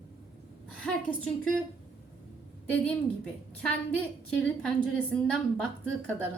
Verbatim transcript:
Herkes çünkü dediğim gibi kendi kirli penceresinden baktığı kadarını